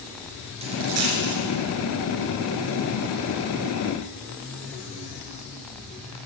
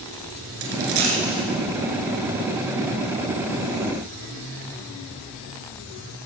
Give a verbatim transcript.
(no speech)